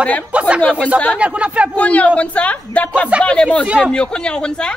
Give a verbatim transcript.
Qu'on y a comme ça? Qu'on y a comme ça? D'accord, va les manger mieux. Qu'on y a comme ça?